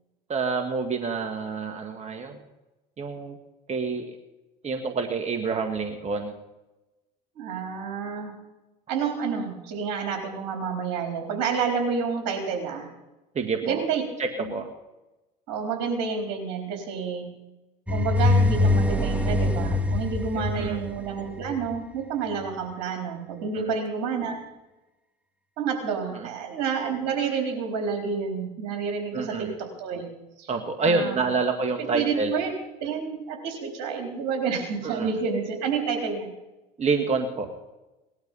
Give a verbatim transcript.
Sa movie na ano nga yun, yung kay yung tungkol kay Abraham Lincoln. Ah, anong ano? Sige nga hanapin ko nga mamaya yan, 'pag naalala mo yung title, ah. Sige po, Ganda i-check ko 'yan. po. Oo, maganda yang ganyan kasi kumbaga hindi ka madedengga, 'di ba? Kung hindi gumana yung Mm. unang plano, may pangalawa kang plano, 'pag hindi pa rin gumana pangatlo, Mm. ah, na naririnig mo ba lagi yun? Naririnig ko sa Mm. TikTok 'to, eh. Opo, ayun Ah, naalala ko "If yung it didn't title. work, then at least we tried." 'Di ba gano'n? Sabi Mm. gano'n sa ano yung title niya? Lincoln po.